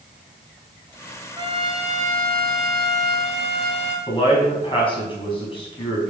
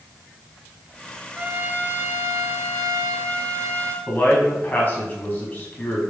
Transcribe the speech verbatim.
The light of the passage was obscured